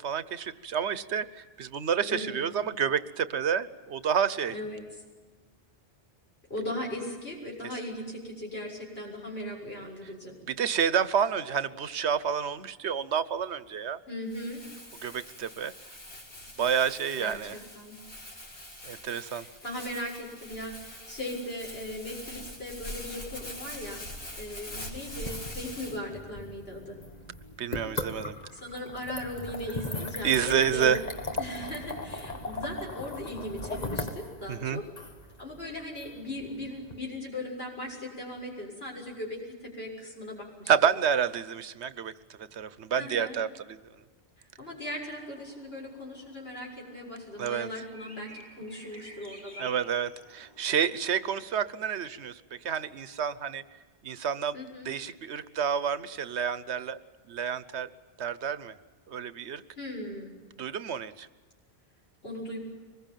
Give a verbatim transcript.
falan keşfetmiş. Ama işte biz bunlara şaşırıyoruz ama Göbekli Tepe'de o daha şey. Evet. O daha eski ve daha ilgi çekici, gerçekten daha merak uyandırıcı. Bir de şeyden falan önce, hani buz çağı falan olmuş diyor, ondan falan önce ya. Hı hı. Bu Göbekli Tepe. Bayağı şey yani. Gerçekten. Enteresan. Daha merak ettim ya. Şeyde, e, Netflix'te böyle bir konu var ya, e, neydi? Kayıp Uygarlıklar mıydı adı? Bilmiyorum, izlemedim. Sanırım ara ara onu yine izleyeceğim. İzle izle. Zaten orada ilgimi çekmişti daha Hı-hı. çok. Ama böyle hani bir, bir, birinci bölümden başlayıp devam etmedim. Sadece Göbekli Tepe kısmına bakmıştım. Ha, ben de herhalde izlemiştim ya Göbekli Tepe tarafını. Ben Hı-hı. diğer tarafları izledim. Ama diğer tarafları şimdi böyle konuşunca merak etmeye başladım. Evet. Falan belki konuşulmuştur orada da. Evet evet. Şey şey konusu hakkında ne düşünüyorsun peki? Hani insan hani insandan Hı-hı. değişik bir ırk daha varmış ya, Leander Leander mi? Öyle bir ırk. Hmm. Duydun mu onu hiç? Onu duydum.